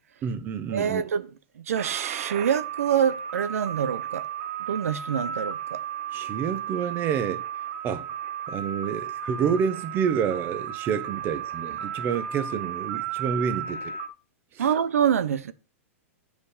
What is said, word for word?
うんうんうんうん。えーと、じゃあ主役はあれなんだろうか。どんな人なんだろうか。主役はね、あ、あの、フローレンス・ピューが主役みたいですね。一番キャストの一番上に出てる。ああ、そうなんです。